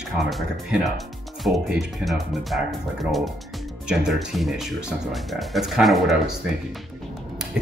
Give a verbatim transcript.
comic, like a pinup, full page pinup in the back of like an old Gen thirteen issue or something like that. That's kind of what I was thinking.